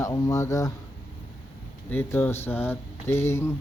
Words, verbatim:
Umaga dito sa ating